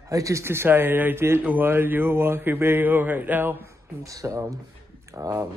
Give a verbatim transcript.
I just decided I didn't want to do a walking video right now, so um